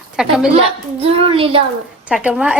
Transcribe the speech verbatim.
ചക്കമ്മില്ല Chakkamma